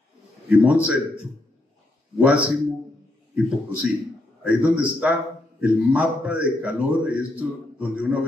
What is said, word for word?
Limón Centro, Guásimo y Pocosí. Ahí donde está el mapa de calor, esto donde uno ve